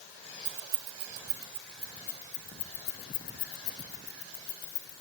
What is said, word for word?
(no speech)